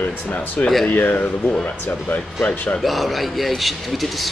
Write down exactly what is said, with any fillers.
And that. I saw you at yeah. the uh, the water rats the other day. Great show. Oh right, yeah. Should, we did this